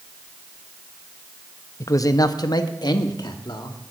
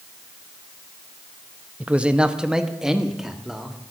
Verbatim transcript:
It was enough to make any cat laugh.